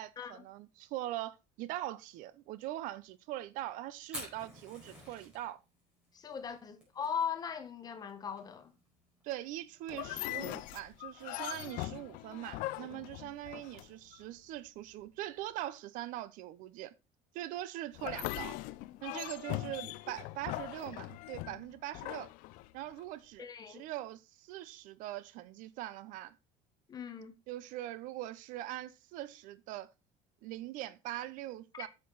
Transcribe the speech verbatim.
可能错了一道题，我觉得我好像只错了一道，他十五道题我只错了一道。十五道题哦，那你应该蛮高的。对，一除以十五嘛，就是相当于你十五分嘛，那么就相当于你是十四除十五，最多到十三道题，我估计最多是错两道，那这个就是百八十六嘛，对，百分之八十六。然后如果只只有四十的成绩算的话，嗯，就是如果是按四十的零点八六算。